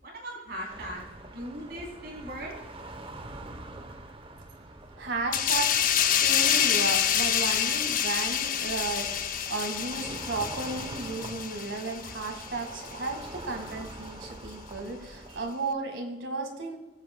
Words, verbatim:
What about hashtags? Do these things work? Hashtags can uh, when only brand uh, or used properly. Using relevant hashtags helps the content reach people uh, more interesting